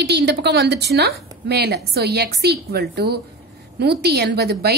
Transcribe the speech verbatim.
இந்த பக்கம் வந்துச்சுன்னா மேல. So x equal to நூத்தி எண்பது by